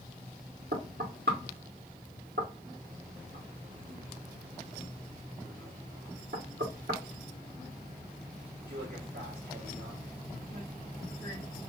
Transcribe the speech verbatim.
Do it again fast.